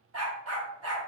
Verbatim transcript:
(no speech)